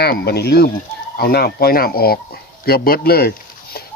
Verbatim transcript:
น้ำบัดนี้ลืมเอาน้ำปล่อยน้ำออกเกือบเบิดเลย